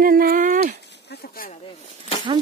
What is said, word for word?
な。